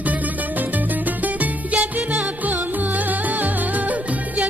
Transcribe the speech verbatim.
(no speech)